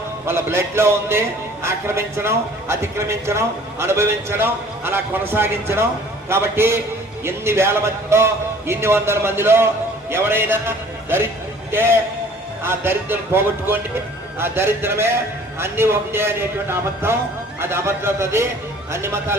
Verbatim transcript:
వాళ్ళ బ్లడ్ లో ఉంది. ఆక్రమించడం, అతిక్రమించడం, అనుభవించడం, అలా కొనసాగించడం. కాబట్టి ఎన్ని వేల మందిలో, ఎన్ని వందల మందిలో ఎవరైనా దరిద్రే ఆ దరిద్రం పోగొట్టుకోండి. ఆ దరిద్రమే అన్ని ఒకటే అనేటువంటి అబద్ధం. అది అబద్ధతది. అన్ని మతాలు